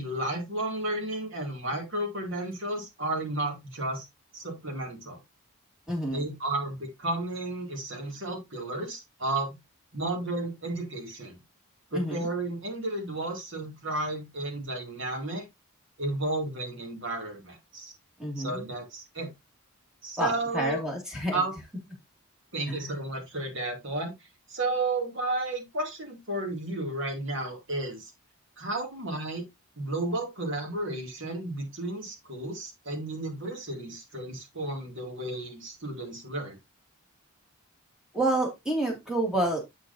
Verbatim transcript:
Lifelong learning and micro credentials are not just supplemental. Mm-hmm. They are becoming essential pillars of modern education, preparing mm-hmm. individuals to thrive in dynamic, evolving environments. Mm-hmm. So that's it. So, wow, very well said. Um, thank you so much for that one. So my question for you right now is, how might global collaboration between schools and universities transform the way students learn? Well, you know, global